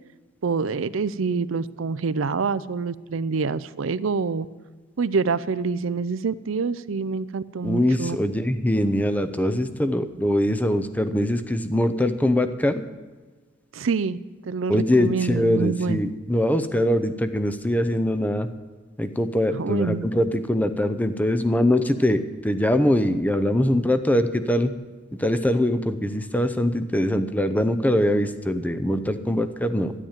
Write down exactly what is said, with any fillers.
poderes y los congelabas o los prendías fuego. Uy, yo era feliz en ese sentido, sí, me encantó Uy, s- mucho. oye, genial, a todas estas lo, lo voy a buscar. Me dices que es Mortal Kombat Car. Sí, te lo Oye, recomiendo, es muy chévere, bueno. sí. Lo voy a buscar ahorita que no estoy haciendo nada. Hay copa, Ah, relajar un bueno, ratico en la tarde. Entonces, más noche te, te llamo y, y hablamos un rato a ver qué tal, qué tal está el juego, porque sí está bastante interesante. La verdad nunca lo había visto, el de Mortal Kombat Car, no.